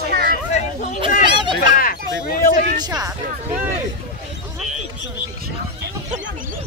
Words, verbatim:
Really?